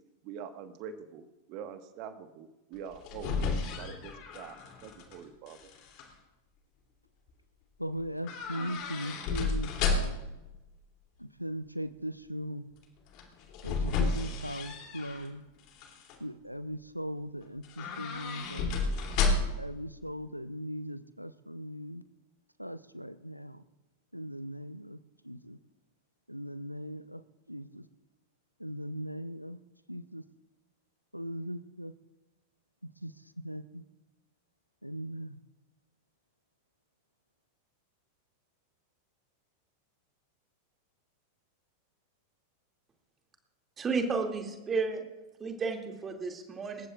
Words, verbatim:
We are unbreakable. We are unstoppable. We are whole by the grace of God. Thank you, Holy Father. Lord, we ask you to penetrate this room. Every soul that every soul that needs a touch from you, touch right now in the name of Jesus. In the name of Jesus. In the name of Jesus. Hallelujah. In Jesus' name. Amen. Sweet Holy Spirit, we thank you for this morning.